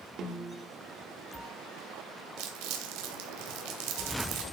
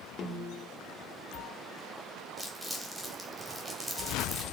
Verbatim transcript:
(no speech)